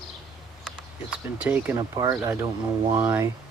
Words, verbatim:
It's been taken apart. I don't know why.